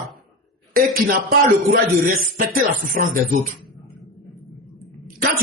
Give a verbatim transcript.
et qui n'a pas le courage de respecter la souffrance des autres.